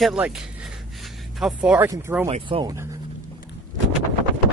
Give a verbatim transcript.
At like how far I can throw my phone.